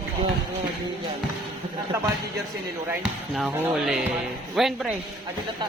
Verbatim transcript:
Ang taba si jersey ni Lorraine. Nahuli. When, pre? Adi na ta.